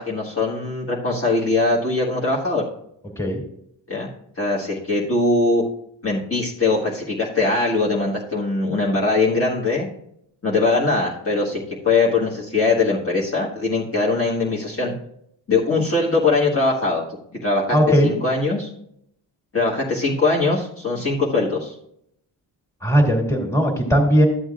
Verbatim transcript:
que no son responsabilidad tuya como trabajador. Ok. ¿Ya? O sea, si es que tú mentiste o falsificaste algo, te mandaste un, una embarrada bien grande, no te pagan nada. Pero si es que fue por necesidades de la empresa, te tienen que dar una indemnización de un sueldo por año trabajado. Si trabajaste okay. cinco años, trabajaste cinco años, son cinco sueldos. Ah, ya lo entiendo. No, aquí también